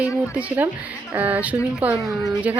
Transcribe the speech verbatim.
এই মুহূর্তে ছিলাম সুইমিং যেখানে